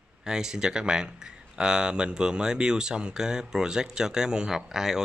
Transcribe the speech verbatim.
Hi, xin chào các bạn. À, mình vừa mới build xong cái project cho cái môn học i o